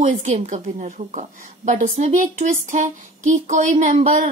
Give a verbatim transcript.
इस गेम का विनर होगा। बट उसमें भी एक ट्विस्ट है कि कोई मेंबर